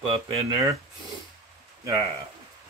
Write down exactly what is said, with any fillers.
up in there. Uh,